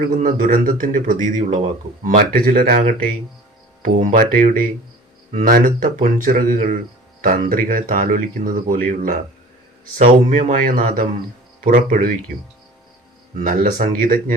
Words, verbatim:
ഒഴുകുന്ന ദുരന്തത്തിൻ്റെ പ്രതീതി ഉളവാക്കും. മറ്റു ചിലരാകട്ടെ പൂമ്പാറ്റയുടെ നനുത്ത പൊൻചിറകുകൾ തന്ത്രികളെ താലോലിക്കുന്നത് പോലെയുള്ള സൗമ്യമായ നാദം പുറപ്പെടുവിക്കും. നല്ല സംഗീതജ്ഞൻ